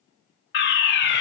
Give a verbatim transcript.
(no speech)